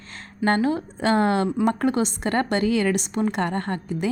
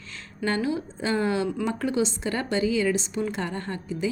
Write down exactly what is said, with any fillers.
ನಾನು ಮಕ್ಕಳಿಗೋಸ್ಕರ ಬರೀ ಎರಡು ಸ್ಪೂನ್ ಖಾರ ಹಾಕಿದ್ದೆ.